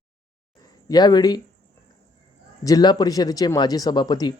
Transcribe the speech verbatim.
यावेळी जिल्हा परिषदेचे माजी सभापती